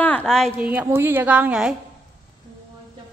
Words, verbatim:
Đây chị mua gì cho con vậy?